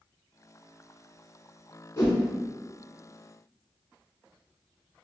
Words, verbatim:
(no speech)